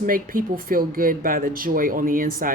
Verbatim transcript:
make people feel good by the joy on the inside.